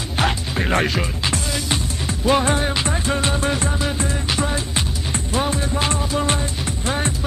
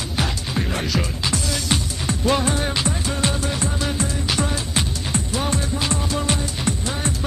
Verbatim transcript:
Feel like you should. Well, hey, I'm back to let me, let me think straight. Well, we cooperate.